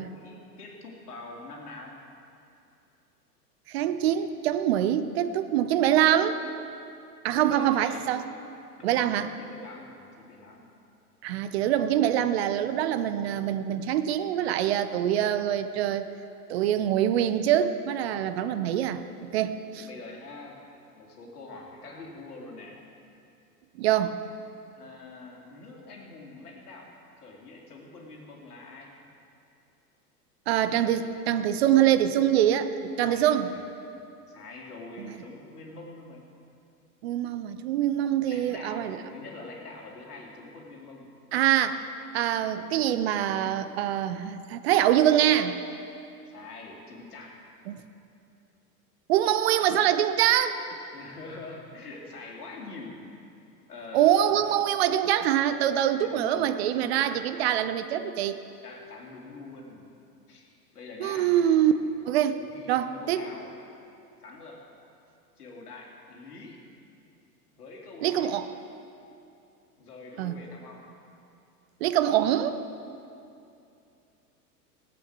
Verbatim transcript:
Kháng chiến chống Mỹ kết thúc một nghìn chín trăm bảy mươi lăm. À không không không phải, sao? bảy mươi lăm hả? À chị tưởng là một nghìn chín trăm bảy mươi lăm là, là lúc đó là mình mình mình kháng chiến với lại tụi tụi ngụy quyền chứ, đó là, là vẫn là Mỹ à. Ok. Bây giờ nhá, một số câu hỏi về các vị vua luôn này. Vô. À, nước anh hùng lãnh đạo khởi nghĩa chống quân Nguyên Mông là ai? À, Trần Thị Trần Thị Xuân hay Lê Thị Xuân gì á? Trần Thị Xuân. Sai rồi, chống Nguyên Mông thôi. Nguyên Mông mà chống Nguyên Mông thì ở ngoài là thứ nhất là lãnh đạo và thứ hai là chống quân Nguyên Mông. À, à cái gì mà à, Thái Hậu Dương Vân Nga. Sai, Trưng Trác. Quân Mông Nguyên mà sao lại Trưng Trác? Sai quá nhiều. Uh... Ủa quân Mông Nguyên mà Trưng Trác hả? Từ từ chút nữa mà chị mà ra chị kiểm tra lại là mày chết với chị. Ok, rồi, tiếp. Triều đại Lý với câu Lý Công Uẩn. Ờ. Lý Công Uẩn.